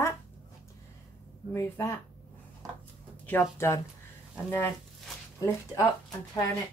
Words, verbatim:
that, remove that, job done. And then lift it up and turn it